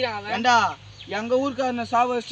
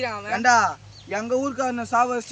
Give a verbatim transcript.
ஏண்டா எங்க ஊர்க்காரன சாவ